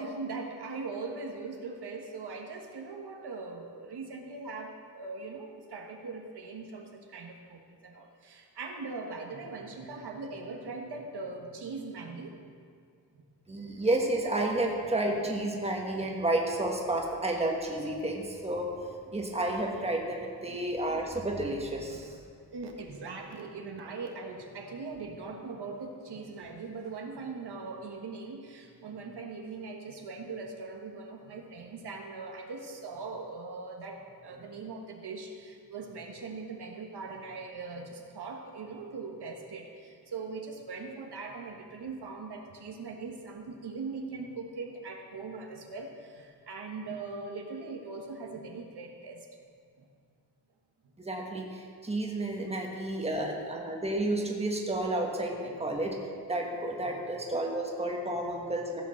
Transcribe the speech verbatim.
that I always used to face. So I just, you know what, uh, recently have, uh, you know, started to refrain from such kind of moments and all. And uh, by the way, Vanshika, have you ever tried that uh, cheese Maggie? Yes, yes, I have tried cheese Maggie and white sauce pasta. I love cheesy things. So, yes, I have tried them and they are super delicious. Mm, exactly. Even I, I actually I did not know about the cheese Maggie, but one fine uh, evening, on one fine evening, I just went to restaurant with one of my friends, and uh, I just saw uh, that uh, the name of the dish was mentioned in the menu card, and I uh, just thought, you know, to test it. So we just went for that, and I literally found that cheese Maggie is something even we can cook it at home as well, and uh, literally it also has a very great taste. Exactly. Cheese Ma- Maggie. Uh, uh, there used to be a stall outside my college. That that uh, stall was called Tom Uncle's